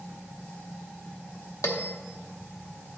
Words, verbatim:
(no speech)